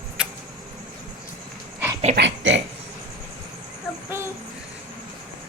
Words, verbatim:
Happy birthday. Happy.